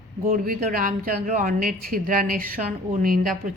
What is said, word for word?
গর্বিত রামচন্দ্র অন্যের ছিদ্রান্বেষণ ও নিন্দা